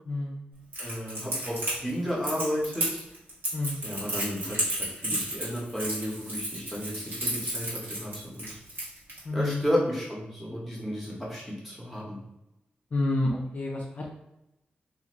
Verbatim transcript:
Mhm. Äh, habe drauf hingearbeitet. Mhm. Ja, aber dann hat sich halt vieles geändert bei mir, wodurch ich dann jetzt nicht mehr die Zeit dafür hatte und ja, Mhm. stört mich schon so, diesen diesen Abstieg zu haben. Mhm, okay, was hat